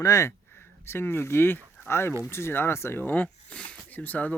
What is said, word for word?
오늘 생육이 아예 멈추진 않았어요. 십사 도